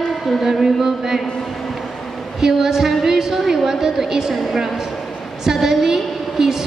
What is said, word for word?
to the river bank. He was hungry, so he wanted to eat some grass. Suddenly, he saw